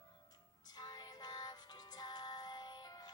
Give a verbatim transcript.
Time after time.